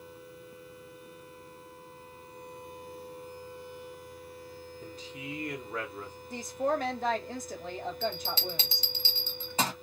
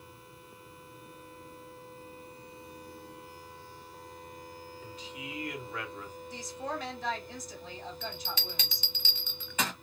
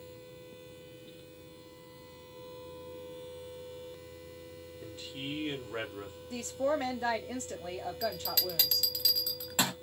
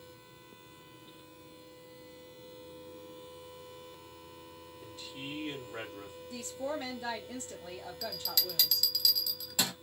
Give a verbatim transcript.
And he and Redruth. These four men died instantly of gunshot wounds.